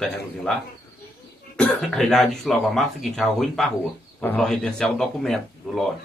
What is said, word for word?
terrenozinho lá. Aí lá a gente falou, a massa é o seguinte, arroz indo pra rua. Vamos uhum. providenciar o documento do lote.